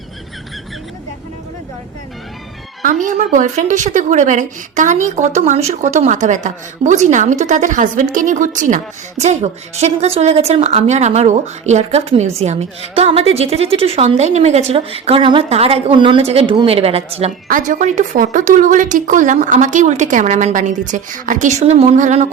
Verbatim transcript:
দেখানোর কোনো দরকার নেই। আমি আমার বয়ফ্রেন্ডের সাথে ঘুরে বেড়াই, তা নিয়ে কত মানুষের কত মাথা ব্যথা, বুঝি না। আমি তো তাদের হাজব্যান্ডকে নিয়ে ঘুরছি না। যাই হোক, সেদিনকে চলে গেছিলাম আমি আর আমারও এয়ারক্রাফট মিউজিয়ামে। তো আমাদের যেতে যেতে একটু সন্ধ্যায় নেমে গেছিলো, কারণ আমরা তার আগে অন্য অন্য জায়গায় ঢু মেরে বেড়াচ্ছিলাম। আর যখন একটু ফটো তুলবো বলে ঠিক করলাম, আমাকেই উল্টে ক্যামেরাম্যান বানিয়ে দিচ্ছে। আর কি সুন্দর মন ভালো